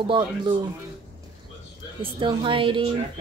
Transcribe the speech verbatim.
Cobalt blue. He's still hiding.